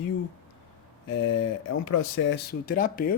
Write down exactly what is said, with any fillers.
É um processo terapêutico.